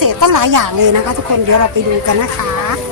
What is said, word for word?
ษตั้งหลายอย่างเลยนะคะทุกคนเดี๋ยวเราไปดูกันนะคะ